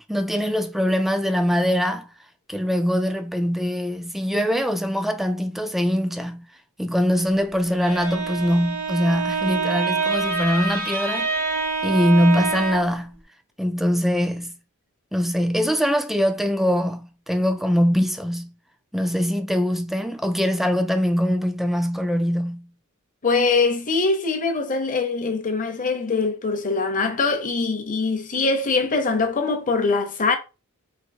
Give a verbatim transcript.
no tienes los problemas de la madera que luego de repente si llueve o se moja tantito se hincha. Y cuando son de porcelanato, pues no. O sea, literal es como si fueran una piedra y no pasa nada. Entonces, no sé, esos son los que yo tengo, tengo como pisos. No sé si te gusten o quieres algo también como un poquito más colorido. Pues sí, sí, me gusta el, el, el tema ese el del porcelanato y, y sí estoy empezando como por la sal.